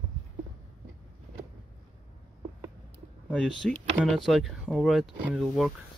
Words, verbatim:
Now you see, and it's like all right, and it'll work